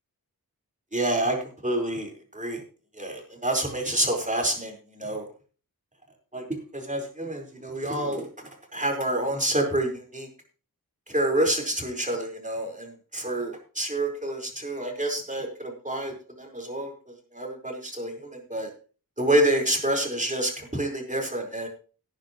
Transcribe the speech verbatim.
Yeah, I completely agree. Yeah, and that's what makes it so fascinating. You know, like because as humans, you know, we all have our own separate, unique characteristics to each other. You know, and for serial killers too, I guess that could apply to them as well because you know, everybody's still human, but the way they express it is just completely different. And